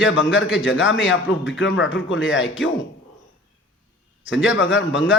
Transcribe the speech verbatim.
संजय बंगर के जगह में आप लोग विक्रम राठौर को ले आए, क्यों? संजय बंगर बंगर